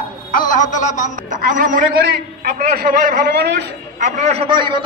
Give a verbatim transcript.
আল্লাহ তাআলা আমরা মনে করি আপনারা সবাই ভালো মানুষ, আপনারা সবাই